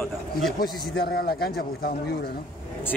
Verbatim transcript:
Y después hiciste arreglar la cancha porque estaba muy dura, ¿no? Sí.